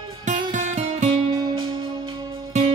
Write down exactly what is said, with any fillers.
(no speech)